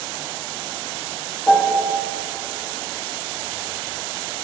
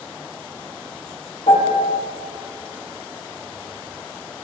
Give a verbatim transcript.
(no speech)